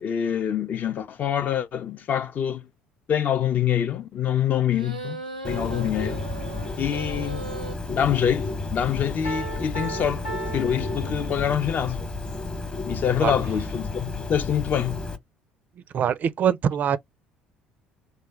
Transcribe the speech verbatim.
e jantar fora, de facto tenho algum dinheiro, não, não minto, tenho algum dinheiro e dá-me jeito, dá-me jeito e, e tenho sorte, prefiro isto do que pagar um ginásio. Isso é verdade, Luís, tu disseste muito bem. Claro, e quanto à